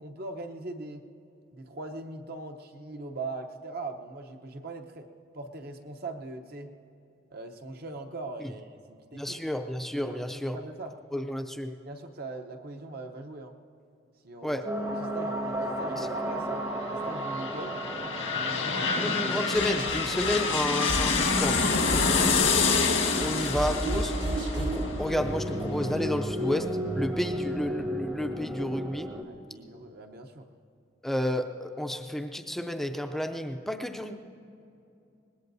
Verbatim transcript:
on peut organiser des, des troisième mi-temps chill au bar, et cetera. Bon, moi, j'ai j'ai pas envie d'être porté responsable de, tu sais, euh, ils sont jeunes encore Oui, et c'est une petite bien équipe. sûr, bien Je sûr, suis bien sûr. responsable de Je te ça. rejoins là-dessus. Et bien sûr que ça- la cohésion va, va jouer, hein. Si on, Ouais. si on- si stage, si stage il est efficace, un stage de niveau, Même une grande semaine, une semaine, un, un week-end. On y va tous. On- regarde, moi je te propose d'aller dans le sud-ouest, le pays du, le, le- le pays du rugby. ah, le pays du rugby, ah, bien sûr. Euh, on se fait une petite semaine avec un planning, pas que du rugby.